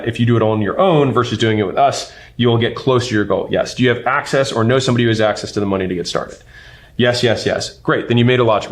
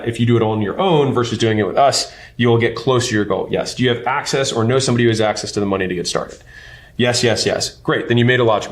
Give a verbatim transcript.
If you do it on your own versus doing it with us, you'll get close to your goal. Yes. Do you have access or know somebody who has access to the money to get started? Yes, yes, yes. Great. Then you made a logical